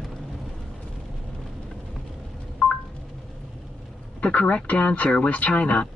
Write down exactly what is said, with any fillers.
The correct answer was China.